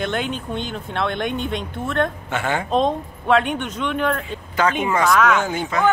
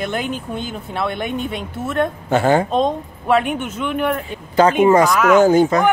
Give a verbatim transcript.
Elaine com I no final, Elaine Ventura, uhum. ou o Arlindo Júnior. Tá com umas plantas, limpa.